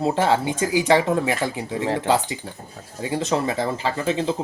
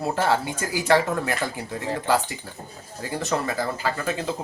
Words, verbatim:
মোটা আর নিচের এই জায়গাটা হলো মেটাল, কিন্তু এটা কিন্তু প্লাস্টিক না, এটা কিন্তু সম্পূর্ণ মেটাল এবং ঢাকনাটা কিন্তু